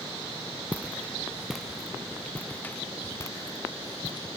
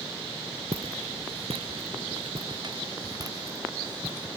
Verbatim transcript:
(no speech)